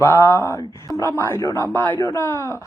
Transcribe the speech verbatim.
ভাই, আমরা মাইরো না, মাইরো না।